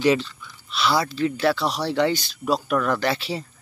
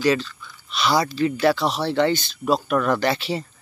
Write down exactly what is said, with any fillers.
Heartbeat দেখা হয় guys, ডক্টররা দেখে।